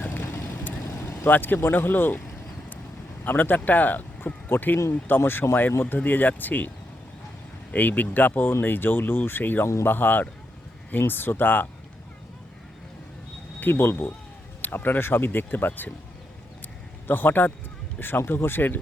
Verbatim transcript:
থাকে। তো আজকে মনে হলো আমরা তো একটা খুব কঠিনতম সময়ের মধ্যে দিয়ে যাচ্ছি। এই বিজ্ঞাপন, এই জৌলুস, এই রংবাহার, হিংস্রতা, কি বলবো, আপনারা সবই দেখতে পাচ্ছেন। তো হঠাৎ শঙ্খ ঘোষের